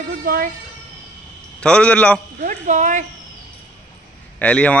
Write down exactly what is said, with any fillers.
Good boy. थोड़ा उधर लाओ। Good boy. एली हमारा